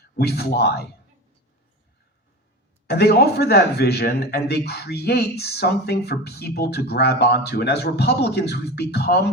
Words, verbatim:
We fly. And they offer that vision, and they create something for people to grab onto. And as Republicans, we've become